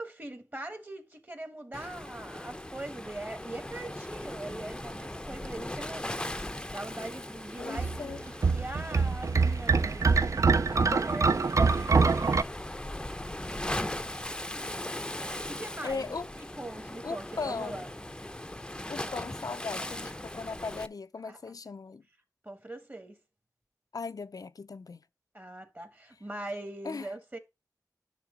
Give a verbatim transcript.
Meu filho, para de, de querer mudar as coisas. E é, e é pertinho. E é coisa aí. Dá vontade de ir lá e criar. É, o, o, o pão. O pão salgado que a gente comprou na padaria. Como é que vocês chamam aí? Pão francês. Ah, ainda bem, aqui também. Ah, tá. Mas eu sei